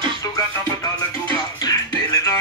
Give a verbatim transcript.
(no speech)